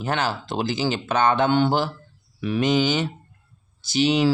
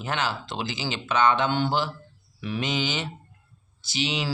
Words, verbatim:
है ना, तो वो लिखेंगे प्रारंभ में चीन